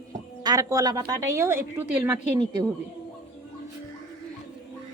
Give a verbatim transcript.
আর কলা পাতাটাইও একটু তেল মাখিয়ে নিতে হবে।